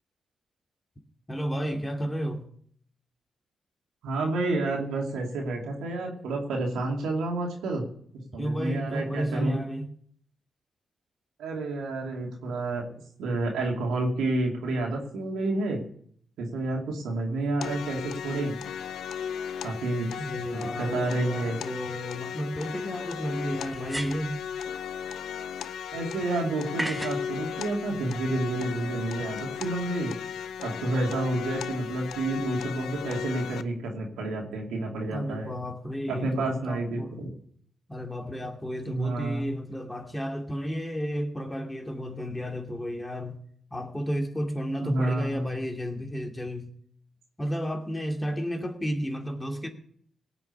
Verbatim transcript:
Hello भाई, क्या कर रहे हो? हाँ भाई यार, बस ऐसे बैठा था यार, थोड़ा परेशान चल रहा हूँ आजकल। कुछ क्यों समझ नहीं भाई, आ रहा क्या है क्या परेशानी करूँ। आ गई? अरे यार, ये थोड़ा अल्कोहल की थोड़ी आदत सी हो गई है। इसमें यार कुछ समझ नहीं आ रहा है कैसे छोड़े। काफी अरे दिक्कत यार, आ ये तो रही है। आपको मतलब कैसे क्या आदत लग गई यार भाई ये? ऐसे यार दोस्तों के साथ शुरू किया था, फिर धीरे धीरे धीरे धीरे आदत सी बन गई। अब तो ऐसा हो गया कि मतलब कि दूसरों से पैसे लेकर ही करने पड़ जाते हैं, पीना पड़ अरे जाता है। बाप रे, ये अपने तो पास मतलब नहीं भी आपको। तो। अरे बाप रे, आपको ये तो बहुत हाँ। ही मतलब अच्छी आदत तो नहीं है ये, एक प्रकार की ये तो बहुत गंदी आदत हो गई यार। आपको तो इसको छोड़ना तो पड़ेगा या हाँ। भाई, जल्दी से जल्द। मतलब आपने स्टार्टिंग में कब पी थी, मतलब दोस्त के?